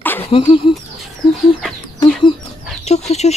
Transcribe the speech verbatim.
Çok suçuş.